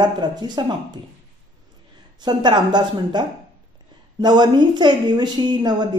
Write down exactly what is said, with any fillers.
रात्राची समाप्ती. संत रामदास म्हणतात, नवमीचे दिवशी नव